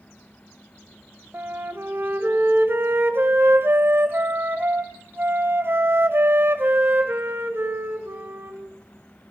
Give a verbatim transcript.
(no speech)